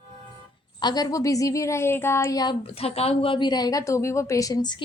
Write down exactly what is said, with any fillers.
अगर वो बिज़ी भी रहेगा या थका हुआ भी रहेगा तो भी वो पेशेंट्स की